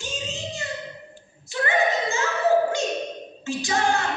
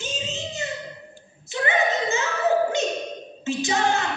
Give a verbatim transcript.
dirinya. Saudara ngamuk nih, bicara